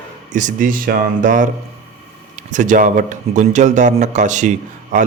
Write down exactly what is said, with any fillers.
ਇਸ ਦੀ ਸ਼ਾਨਦਾਰ ਸਜਾਵਟ, ਗੁੰਝਲਦਾਰ ਨਕਾਸ਼ੀ